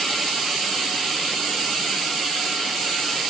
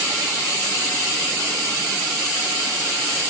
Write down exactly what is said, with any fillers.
(no speech)